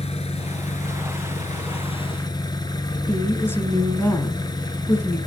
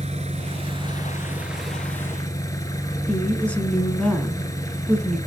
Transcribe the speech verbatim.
He is a new man with me.